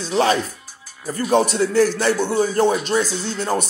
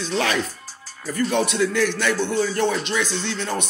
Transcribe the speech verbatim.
It's life. If you go to the next neighborhood and your address is even on